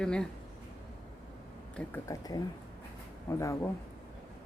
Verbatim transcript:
그러면 될 것 같아요. 옷하고